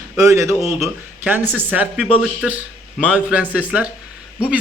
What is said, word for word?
Öyle de oldu. Kendisi sert bir balıktır. Mavi prensesler. Bu